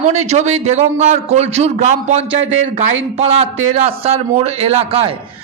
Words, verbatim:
এমনই ছবি দেগঙ্গার কলচুর গ্রাম পঞ্চায়েতের গাইনপাড়া তের রাস্তার মোড় এলাকায়।